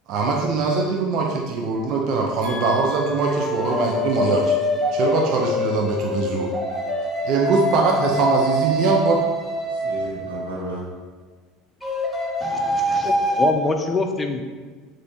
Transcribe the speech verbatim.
احمد جون نزدی رو مارکت دیگه قربونت برم. خانم بهار زد رو مارکش با آقای مجبوری مایاک. چرا باید چالش میدادم به تو به زور؟ امروز فقط حسام عزیزی میاد با آقا ما چی گفتیم؟